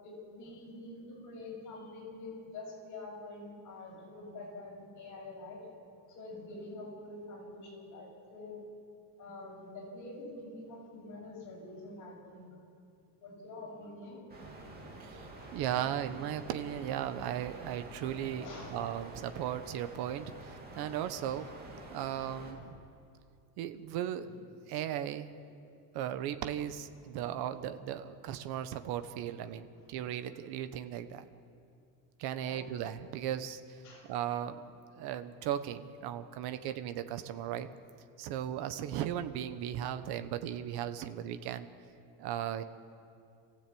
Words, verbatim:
we need to create something with just we are going uh, to look at an A I, right? So it's getting a full confusion, right? So um, the creative thinking of human is reducing, I think. What's your opinion? Yeah, in my opinion, yeah, I, I truly uh, support your point. And also, um, it, will A I uh, replace the, uh, the the customer support field? I mean, do you really th- do you think like that? Can A I do that? Because uh, um, talking, you know, communicating with the customer, right? So as a human being, we have the empathy, we have the sympathy. We can uh,